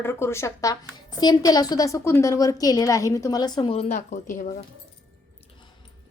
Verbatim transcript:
Order करू शकता. Same त्याला सुद्धा असं कुंदन वर्क केलेलं आहे, मी तुम्हाला समोरून दाखवते. हे बघा,